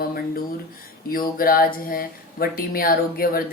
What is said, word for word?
मंडूर योगराज है, वटी में आरोग्यवर्धक